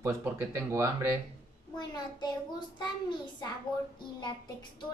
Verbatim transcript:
Pues porque tengo hambre. Bueno, ¿te gusta mi sabor y la textura?